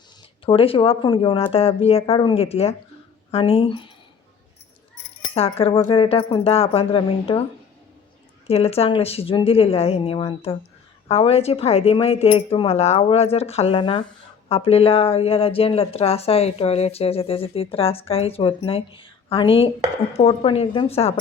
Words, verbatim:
थोडेसे वाफवून घेऊन आता बिया काढून घेतल्या आणि साखर वगैरे टाकून दहा पंधरा मिनटं त्याला चांगलं शिजून दिलेलं आहे निवांत. आवळ्याचे फायदे माहिती आहे तुम्हाला. आवळा जर खाल्ला ना आपल्याला याला ज्यांना त्रास आहे टॉयलेटच्या याचा त्याचा ते त्रास काहीच होत नाही आणि पोट पण एकदम साफ